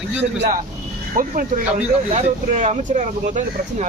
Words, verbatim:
பொதுப்பணித்துறை அமைச்சராக இருக்கும்போது அந்த பிரச்சனை